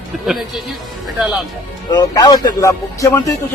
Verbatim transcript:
काय वाटतं तुला मुख्यमंत्री तुझ्या